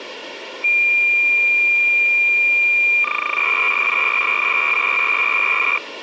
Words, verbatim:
(no speech)